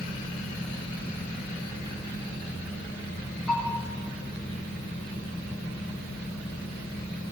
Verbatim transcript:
(no speech)